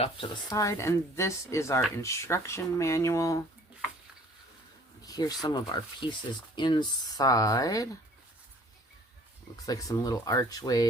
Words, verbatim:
off to the side, and this is our instruction manual. Here's some of our pieces inside. Looks like some little archways.